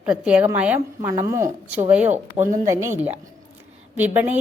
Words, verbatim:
പ്രത്യേകമായ മണമോ ചുവയോ ഒന്നും തന്നെ ഇല്ല. വിപണിയിൽ